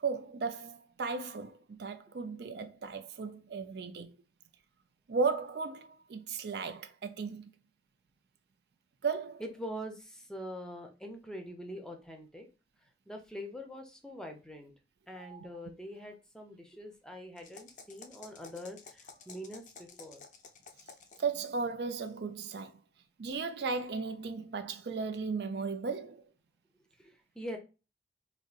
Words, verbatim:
Oh, the f- Thai food. That could be a Thai food every day. What could it's like? I think, girl. It was uh, incredibly authentic. The flavor was so vibrant, and uh, they had some dishes I hadn't seen on other menus before. That's always a good sign. Do you try anything particularly memorable? Yes,